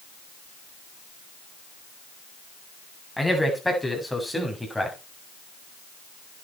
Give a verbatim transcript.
I never expected it so soon, he cried.